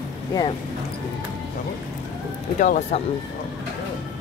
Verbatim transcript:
Yeah. A dollar something.